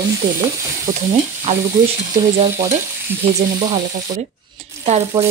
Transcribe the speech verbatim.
তেলে প্রথমে আলুগুলো সিদ্ধ হয়ে যাওয়ার পরে ভেজে নেব হালকা করে। তারপরে